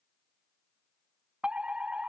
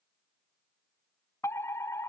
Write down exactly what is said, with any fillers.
(no speech)